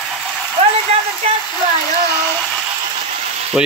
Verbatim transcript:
Well, it doesn't just right, oh.